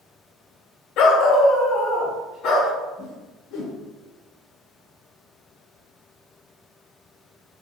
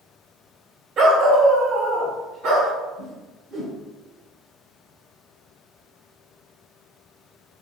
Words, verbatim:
(no speech)